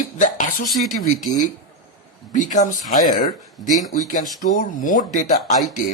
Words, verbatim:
If the associativity becomes higher, then we can store more data items